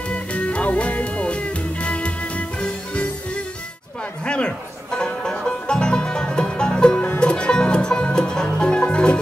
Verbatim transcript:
Away for Spark Hammer.